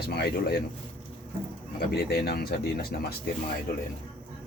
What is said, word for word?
Mga idol, ayan o. Makabili tayo ng sardinas na master mga idol, ayan.